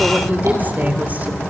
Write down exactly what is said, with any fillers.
Pessoas do terceiro ciclo.